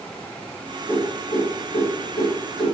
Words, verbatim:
(no speech)